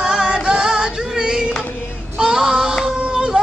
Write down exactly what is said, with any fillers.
A dream. Oh.